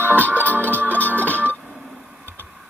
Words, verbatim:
(no speech)